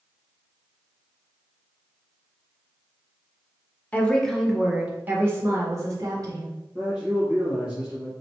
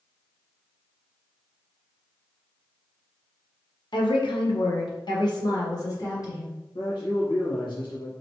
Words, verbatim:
Every kind word, every smile was a stab to him. But you'll realize, Mister Mc